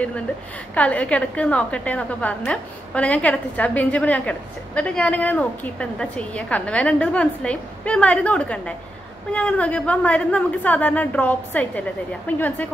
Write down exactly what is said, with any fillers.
ഇരുന്നുണ്ട് കളി കിടക്ക് നോക്കട്ടെ എന്നൊക്കെ പറഞ്ഞ് അപ്പോൾ ഞാൻ കിടത്തിച്ച ബെഞ്ചിൽ ഞാൻ കിടത്തിച്ച് എന്നിട്ട് ഞാനിങ്ങനെ നോക്കി ഇപ്പം എന്താ ചെയ്യുക കണ്ണുവേദന ഉണ്ടെന്ന് മനസ്സിലായി പിന്നെ മരുന്ന് കൊടുക്കണ്ടേ അപ്പോൾ ഞാൻ അങ്ങനെ നോക്കിയപ്പോൾ മരുന്ന് നമുക്ക് സാധാരണ ഡ്രോപ്സ് ആയിട്ടല്ലേ തരിക അപ്പോൾ എനിക്ക് മനസ്സിലായി